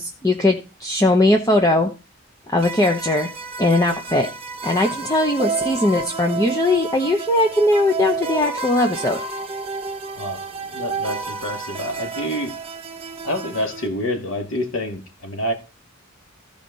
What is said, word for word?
You could show me a photo of a character in an outfit, and I can tell you what season it's from. Usually, I usually I can narrow it down to the actual episode. Well, that, that's impressive. I, I do. I don't think that's too weird, though. I do think. I mean, I